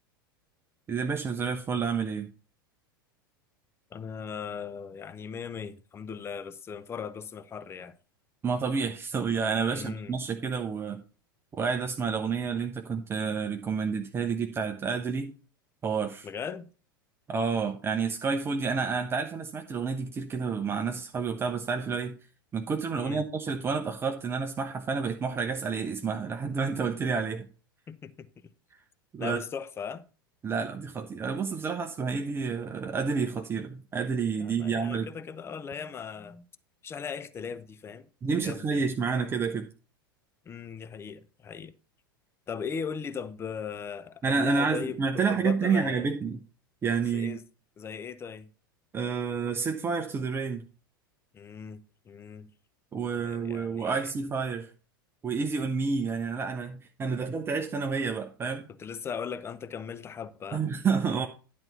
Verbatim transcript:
إذا يا باشا زي الفل عامل ايه؟ انا يعني مية مية الحمد لله، بس مفرهد بس من الحر يعني. ما طبيعي طبيعي انا يا باشا امم بتمشى كده و... وقاعد اسمع الاغنية اللي انت كنت ريكومندتها لي دي بتاعت ادري حوار. بجد. اه يعني سكاي فول دي انا انت عارف انا سمعت الاغنية دي كتير كده مع ناس اصحابي وبتاع، بس عارف اللي هو ايه، من كتر ما الاغنية امم انتشرت وانا اتاخرت ان انا اسمعها، فانا بقيت محرج اسال ايه اسمها لحد ما انت قلت لي عليها. لا بس بس تحفة ها؟ لا لا دي خطيرة، بص بصراحة اسمها ايه دي، ادري خطيرة، ادري لا، دي ما دي هي عملت. كده كده اه اللي هي ما مش عليها اي اختلاف دي، فاهم دي مش بجد. هتخيش معانا كده كده. امم دي حقيقة دي حقيقة. طب ايه، قول لي طب، آه، انا انا قبلها عايز طيب سمعت لها حاجات بطل. تانية عجبتني في ايه؟ يعني. زي ايه طيب؟ سيت فاير تو ذا رين امم امم و و واي يعني سي فاير وايزي اون مي، يعني أنا- لا انا انا دخلت عشت انا وهي بقى فاهم. كنت لسه هقول لك انت كملت حبة.